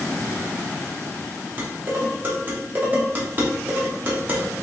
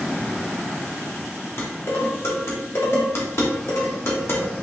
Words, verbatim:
(no speech)